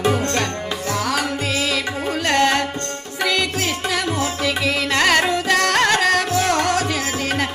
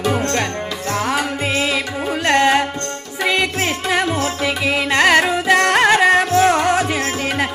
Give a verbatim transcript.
సాంది పూల శ్రీకృష్ణమూర్తికి నరుదా